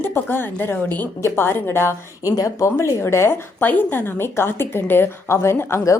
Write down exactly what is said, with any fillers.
இந்த பக்கம் அந்த ரவுடி, இங்க பாருங்கடா, இந்த பொம்பளையோட பையன் தானாமே கார்த்திக் கண்டு அவன் அங்க